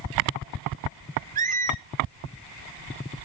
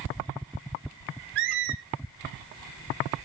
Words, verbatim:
(no speech)